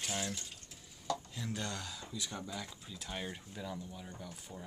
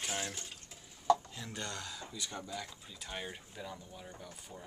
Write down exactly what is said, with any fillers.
time. And uh, we just got back pretty tired. We've been on the water about four